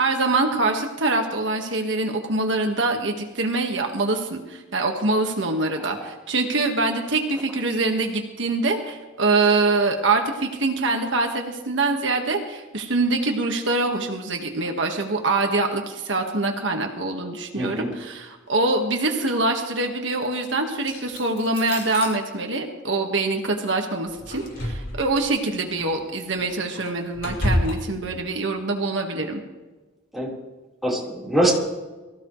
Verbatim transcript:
Her zaman karşı tarafta olan şeylerin okumalarında geciktirme yapmalısın. Yani okumalısın onları da. Çünkü bence tek bir fikir üzerinde gittiğinde eee, artık fikrin kendi felsefesinden ziyade üstündeki duruşlara hoşumuza gitmeye başlıyor. Bu adiyatlık hissiyatından kaynaklı olduğunu Hı hı. düşünüyorum. O bizi sığlaştırabiliyor. O yüzden sürekli sorgulamaya devam etmeli. O beynin katılaşmaması için. E, O şekilde bir yol izlemeye çalışıyorum en azından kendim için böyle bir yorumda bulunabilirim. Yani as- nasıl